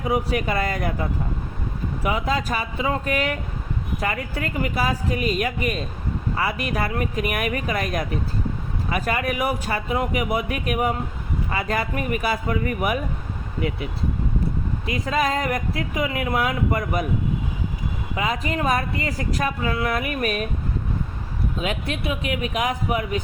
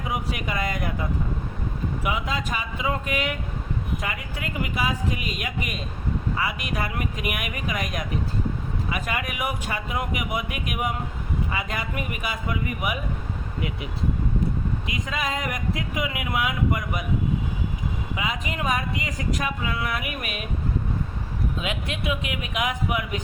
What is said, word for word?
रूप से कराया जाता था। चौथा, छात्रों के चारित्रिक विकास के लिए यज्ञ आदि धार्मिक क्रियाएं भी कराई जाती थी। आचार्य लोग छात्रों के बौद्धिक एवं आध्यात्मिक विकास पर भी बल देते थे। तीसरा है व्यक्तित्व निर्माण पर बल। प्राचीन भारतीय शिक्षा प्रणाली में व्यक्तित्व के विकास पर